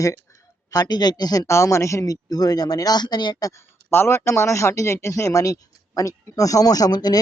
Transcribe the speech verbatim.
হাঁটে যাইতেছেন তাও মানুষের মৃত্যু হয়ে যায়, মানে রাস্তা দিয়ে একটা ভালো একটা মানুষ হাঁটে যাইতেছে মানে মানে সমস্যা বুঝছেন।